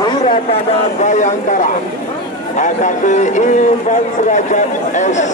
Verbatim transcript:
Pura pada Bayangkara A K P I Van Derajat S